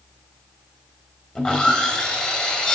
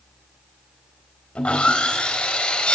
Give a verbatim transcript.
(no speech)